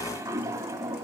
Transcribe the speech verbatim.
(no speech)